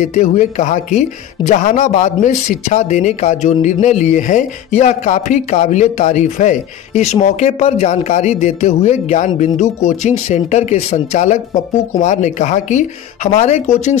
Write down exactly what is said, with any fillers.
देते हुए कहा कि जहानाबाद में शिक्षा देने का जो निर्णय लिए हैं यह काफ़ी काबिले तारीफ है। इस मौके पर जानकारी देते हुए ज्ञान बिंदु कोचिंग सेंटर के संचालक पप्पू कुमार ने कहा कि हमारे कोचिंग